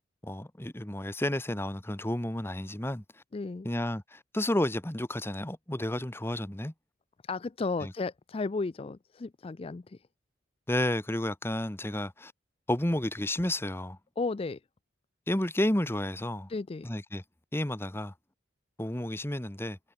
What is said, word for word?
뭐 이 이 뭐 SNS에 나오는 그런 좋은 몸은 아니지만 네. 그냥 스스로 이제 만족하잖아요. '어 뭐 내가 좀 좋아졌네.' 아 그쵸. 네. 제 잘 보이죠 스 자기한테. 네. 그리고 약간 제가 거북목이 되게 심했어요. 어 네. 게임을 게임을 좋아해서 네네. 항상 이렇게 게임하다가 거북목이 심했는데